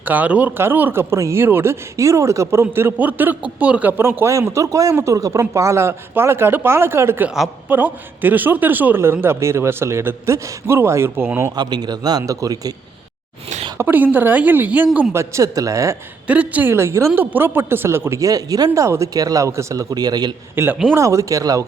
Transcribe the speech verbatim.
கரூர், கரூருக்கு அப்புறம் ஈரோடு, ஈரோடுக்கு அப்புறம் திருப்பூர், திருப்பூருக்கு அப்புறம் கோயம்புத்தூர், கோயம்புத்தூருக்கு அப்புறம் பாலா பாலக்காடு, பாலக்காடுக்கு அப்புறம் திருச்சூர், திருச்சூர்லேருந்து அப்படியே ரிவர்சல் எடுத்து குருவாயூர் போகணும் அப்படிங்கிறது தான் அந்த கோரிக்கை. அப்படி இந்த ரயில் இயங்கும் பட்சத்தில் திருச்சியில் இருந்து புறப்பட்டு செல்லக்கூடிய இரண்டாவது கேரளாவுக்கு செல்லக்கூடிய ரயில் இல்லை மூணாவது கேரளாவுக்கு